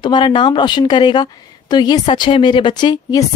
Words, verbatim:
तुम्हारा नाम रोशन करेगा। तो ये सच है मेरे बच्चे, ये